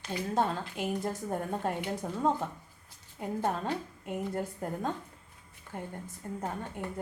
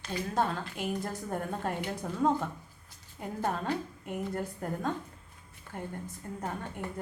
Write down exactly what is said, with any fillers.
എന്താണ് ഏഞ്ചൽസ് തരുന്ന ഗൈഡൻസ് എന്ന് നോക്കാം. എന്താണ് ഏഞ്ചൽസ് തരുന്ന ഗൈഡൻസ് എന്താണ് ഏഞ്ചൽ